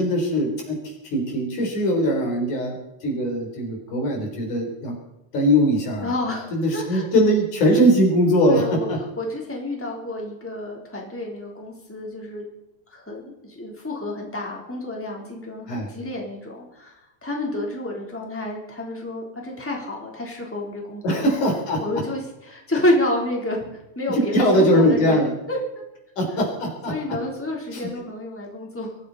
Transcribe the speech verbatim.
真的是，哎，挺挺确实有点儿让人家这个这个格外的觉得要担忧一下儿，哦。真的是真的全身心工作对，我了。我之前遇到过一个团队，那个公司就是很是负荷很大，工作量竞争很激哎。烈那种。他们得知我这状态，他们说：“啊，这太好了，太适合我们这工作了。”我说：“就就要那个没有别的要的就是生活的人。”你这样的。所以能所有时间都能用来工作。